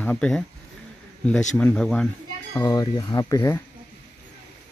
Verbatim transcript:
यहाँ पे है लक्ष्मण भगवान और यहाँ पे है